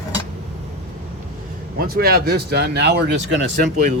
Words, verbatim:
Once we have this done, now we're just going to simply